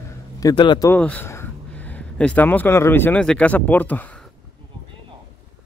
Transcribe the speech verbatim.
¿Qué tal a todos? Estamos con las revisiones de Casa Porto.